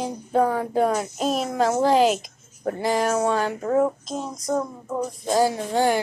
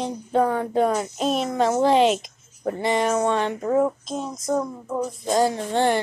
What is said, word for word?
Dun dun in my leg, but now I'm broken, some both and